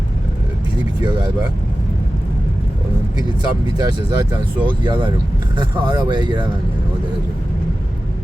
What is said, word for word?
Pili bitiyor galiba. Onun pili tam biterse zaten soğuk yanarım. Arabaya giremem yani o derece.